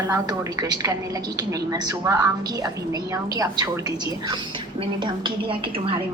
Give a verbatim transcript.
ना तो रिक्वेस्ट करने लगी कि नहीं मैं सुबह आऊंगी, अभी नहीं आऊंगी, आप छोड़ दीजिए। मैंने धमकी दिया कि तुम्हारे